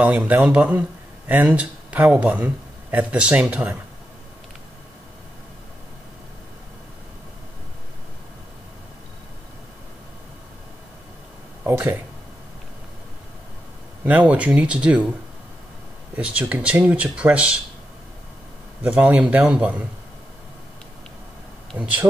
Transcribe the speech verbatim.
volume down button and power button at the same time. Okay. Now what you need to do is to continue to press the volume down button until